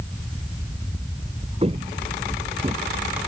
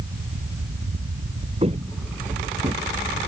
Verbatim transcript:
(no speech)